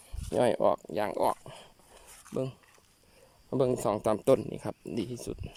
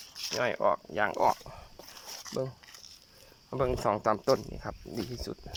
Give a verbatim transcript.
ย่อยออกยางออกเบิ้งเบิ้งสองสามต้นนี่ครับดีที่สุด